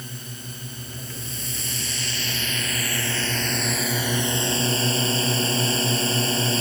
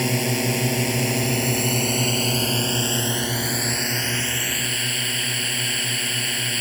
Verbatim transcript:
(no speech)